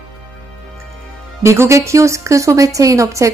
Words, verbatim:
미국의 키오스크 소매 체인 업체